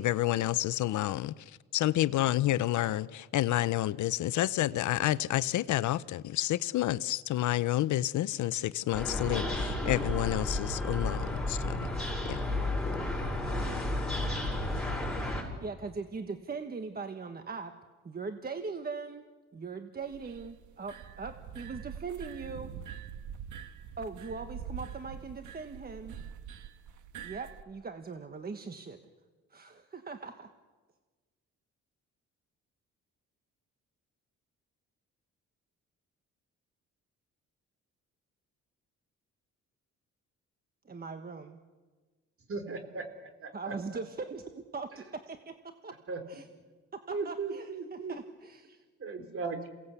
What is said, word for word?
Everyone else is alone. Some people are on here to learn and mind their own business. I said that, I, I, I say that often. Six months to mind your own business and six months to leave everyone else's alone. So, yeah. Yeah, because if you defend anybody on the app, you're dating them. You're dating. Up, oh, up. Oh, he was defending you. Oh, you always come off the mic and defend him. Yep, you guys are in a relationship. In my room. I was defending all day. Exactly.